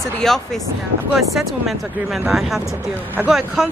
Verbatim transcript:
to the office now. I've got a settlement agreement that I have to do. I got a contract